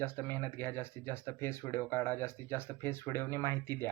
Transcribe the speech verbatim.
जास्त मेहनत घ्या, जास्तीत जास्त फेस व्हिडिओ काढा, जास्तीत जास्त फेस व्हिडिओनी माहिती द्या.